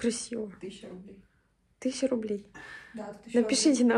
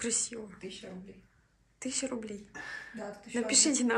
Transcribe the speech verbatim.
Красиво. Тысяча рублей. Тысяча рублей. Да, Напишите нам.